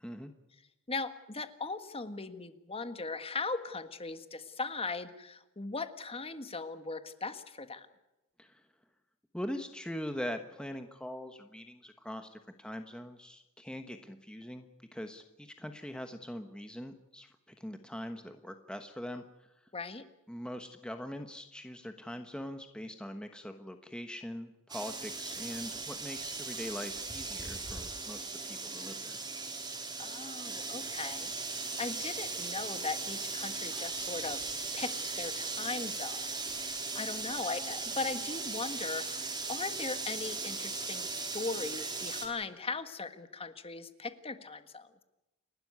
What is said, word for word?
Hmm. Now, that also made me wonder how countries decide what time zone works best for them. Well, it is true that planning calls or meetings across different time zones can get confusing because each country has its own reasons for picking the times that work best for them. Right? Most governments choose their time zones based on a mix of location, politics, and what makes everyday life easier for most of the people who live there. Oh, okay. I didn't know that each country just sort of picked their time zone. I don't know. I uh, but I do wonder, are there any interesting stories behind how certain countries pick their time zones?